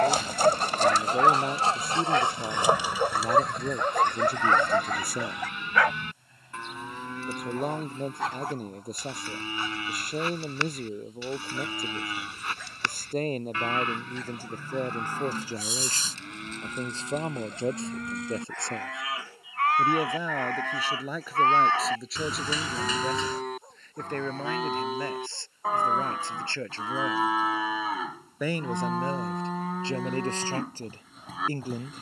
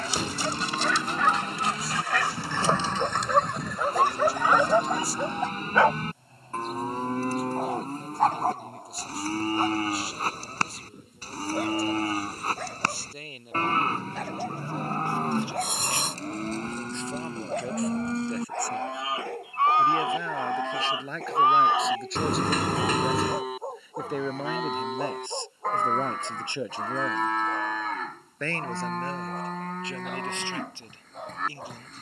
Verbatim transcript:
Agony of the suffering, the shame and misery of all captivity, a stain abiding even to the third and fourth generation, are things far more dreadful than death itself. But he avowed that he should like the rites of the Church of England better if they reminded him less of the rites of the Church of Rome. Bain was unnerved, Germany distracted, England